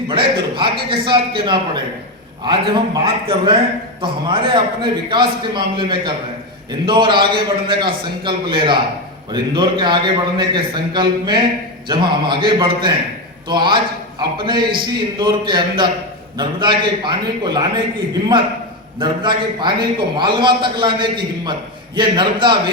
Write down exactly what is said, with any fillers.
बड़े दुर्भाग्य के साथ कहना पड़ेगा, आज हम बात कर रहे हैं तो हमारे अपने विकास के मामले में कर रहे हैं। इंदौर आगे बढ़ने का संकल्प ले रहा है और इंदौर के आगे बढ़ने के संकल्प में जब हम आगे बढ़ते हैं तो आज अपने इसी इंदौर के अंदर नर्मदा के पानी को लाने की हिम्मत, नर्मदा के पानी को मालवा तक लाने की हिम्मत, ये नर्मदा